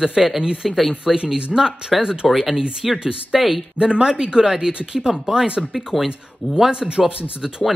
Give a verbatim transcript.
the Fed and you think that inflation is not transitory and is here to stay, then it might be a good idea to keep on buying some Bitcoins once it drops into the twenties.